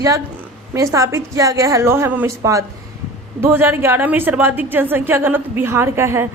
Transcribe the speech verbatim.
Iraq में स्थापित किया गया है लौह एवं इस्पात। दो हज़ार ग्यारह में सर्वाधिक जनसंख्या घनत्व बिहार का है।